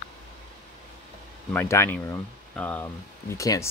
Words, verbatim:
my dining room. Um, you can't